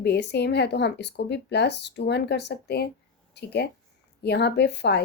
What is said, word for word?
Base same है तो हम इसको भी प्लस टू वन कर सकते हैं, ठीक है। यहाँ पे फाइव